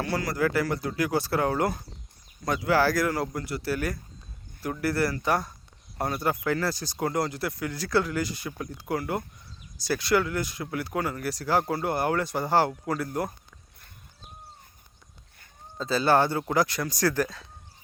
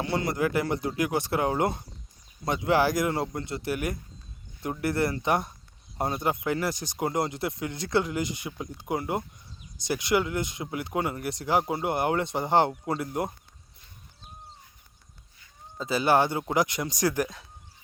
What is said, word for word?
ಅಮ್ಮನ ಮದುವೆ ಟೈಮಲ್ಲಿ ದುಡ್ಡಿಗೋಸ್ಕರ ಅವಳು ಮದುವೆ ಆಗಿರೋನೊಬ್ಬನ ಜೊತೆಯಲ್ಲಿ ದುಡ್ಡಿದೆ ಅಂತ ಅವನ ಹತ್ರ ಫೈನಾನ್ಸ್ ಇಸ್ಕೊಂಡು ಅವನ ಜೊತೆ ಫಿಸಿಕಲ್ ರಿಲೇಷನ್ಶಿಪ್ಪಲ್ಲಿ ಇದ್ಕೊಂಡು ಸೆಕ್ಷುವಲ್ ರಿಲೇಷನ್ಶಿಪ್ಪಲ್ಲಿ ಇದ್ಕೊಂಡು ನನಗೆ ಸಿಗಾಕೊಂಡು ಅವಳೇ ಸ್ವತಃ ಒಪ್ಕೊಂಡಿದ್ದು. ಅದೆಲ್ಲ ಆದರೂ ಕೂಡ ಕ್ಷಮಿಸಿದ್ದೆ.